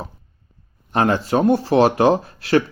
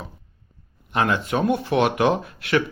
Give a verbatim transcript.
А на цьому фото шибки